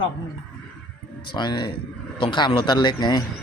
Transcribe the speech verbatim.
ซอยตรงข้ามโลตัสเล็กไง